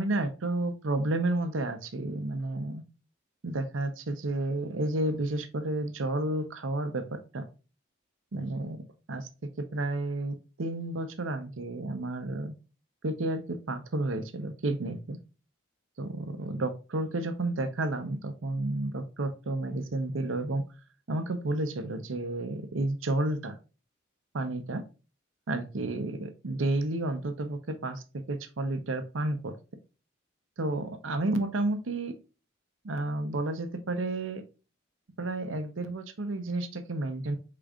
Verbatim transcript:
আমি না একটু প্রবলেমের মধ্যে আছি। মানে দেখা যাচ্ছে যে এই যে বিশেষ করে জল খাওয়ার ব্যাপারটা, মানে আজ থেকে প্রায় তিন বছর আগে আমার পেটে আরকি পাথর হয়েছিল কিডনিতে। তো ডক্টরকে যখন দেখালাম তখন ডক্টর তো মেডিসিন দিল এবং আমাকে বলেছিল যে এই জলটা, পানিটা আরকি ডেইলি অন্ততপক্ষে পাঁচ থেকে ছয় লিটার পান করতে। তো আমি মোটামুটি আ বলা যেতে পারে প্রায় এক থেকে দেড় বছর এই জিনিসটাকে মেইনটেইন